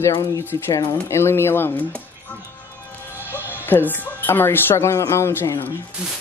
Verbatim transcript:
their own YouTube channel and leave me alone. Because I'm already struggling with my own channel.